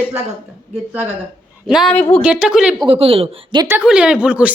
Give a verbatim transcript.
Gate লাগা gate লাগা না আমি গেটটা খুলে গেল গেটটা খুলে আমি ভুল করছি।